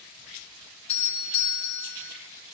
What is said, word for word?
(no speech)